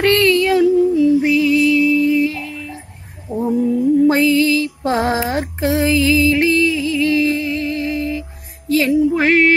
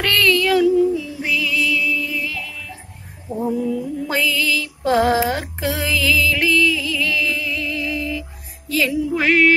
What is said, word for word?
உம்மை பார்க்கையிலே என்